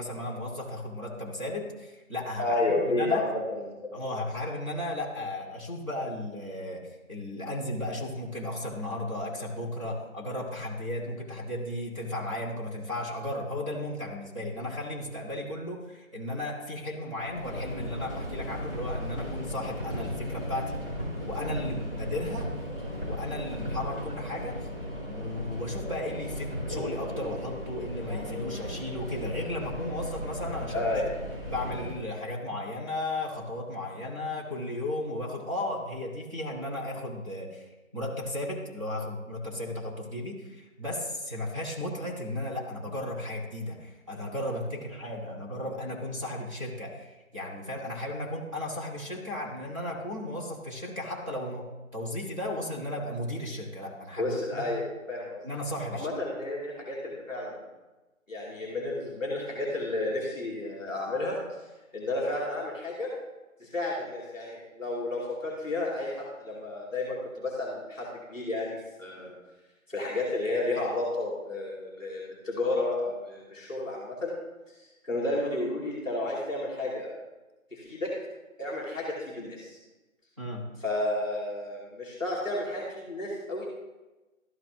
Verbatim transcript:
مثلا انا موظف هاخد مرتب ثابت، لا هبقى عارف ايوه ان دي انا احسن بالنسبه لي. اه هبقى عارف ان انا لا اشوف بقى ال ال- انزل بقى اشوف ممكن اخسر النهارده اكسب بكره، اجرب تحديات، ممكن التحديات دي تنفع معايا ممكن ما تنفعش، اجرب. هو ده الممتع بالنسبه لي، ان انا اخلي مستقبلي كله ان انا في حلم معين، هو الحلم اللي انا بحكي لك عنه اللي هو ان انا اكون صاحب انا الفكره بتاعتي، وانا اللي بادرها، وانا اللي محرك كل حاجه، واشوف بقى ايه اللي يفيد شغلي اكتر واحطه، ايه اللي ما يفيدوش اشيله كده. غير لما اكون موظف مثلا انا شخص ايوه بعمل حاجات معينه، خطوات معينه كل يوم، وباخد اه هي دي فيها ان انا اخد مرتب ثابت، اللي هو هاخد مرتب ثابت احطه في جيبي، بس ما فيهاش متعه ان انا لا انا بجرب حاجه جديده، انا اجرب ابتكر حاجه، انا اجرب انا اكون صاحب الشركه. يعني فاهم، انا حابب ان اكون انا صاحب الشركه عن ان انا اكون موظف في الشركه، حتى لو توظيفي ده وصل ان انا ابقى مدير الشركه، لا انا حابب وصل، ايوه فاهم ان انا قصدك. صاحب عامة الشركه. هي دي الحاجات اللي فعلا يعني من ال- من الحاجات اللي نفسي اعملها، ان انا فعلا اعمل حاجه تساعد الناس. يعني لو لو فكرت فيها، اي حد لما دايما كنت بسال حد كبير يعني في في الحاجات اللي هي ليها علاقه ب- ب- بالتجاره او ب- بالشغل عامه، كانوا دايما يقولوا لي انت لو عايز تعمل حاجه تفيدك، اعمل حاجه تفيد الناس. امم فمش هتعرف تعمل حاجه تفيد الناس قوي